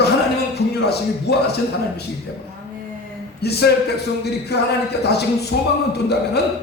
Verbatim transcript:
하나님은 긍휼하시고 무한하신 하나님이시기 때문에 아멘. 이스라엘 백성들이 그 하나님께 다시금 소망을 둔다면은